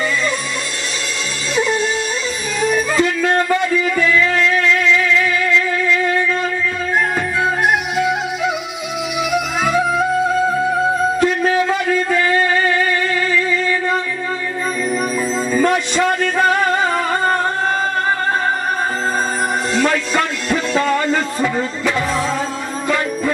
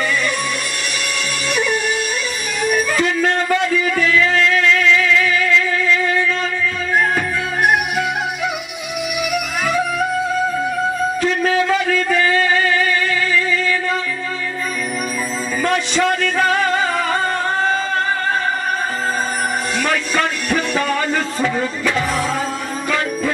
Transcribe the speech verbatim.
मैं कंठ ताल सुर